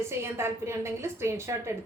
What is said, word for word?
ചെയ്യാൻ താല്പര്യം ഉണ്ടെങ്കിൽ സ്ക്രീൻഷോട്ട് എടുത്ത്